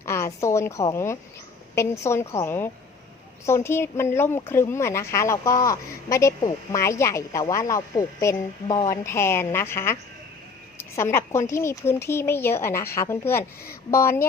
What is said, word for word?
อ่าโซนของเป็นโซนของโซนที่มันร่มครึ้มอะนะคะเราก็ไม่ได้ปลูกไม้ใหญ่แต่ว่าเราปลูกเป็นบอนแทนนะคะสำหรับคนที่มีพื้นที่ไม่เยอะอะนะคะเพื่อนๆบอนเนี่ย